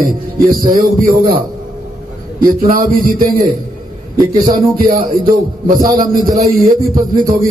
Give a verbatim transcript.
ये सहयोग भी होगा, ये चुनाव भी जीतेंगे, ये किसानों की जो मसाल हमने जलाई ये भी प्रज्वलित होगी।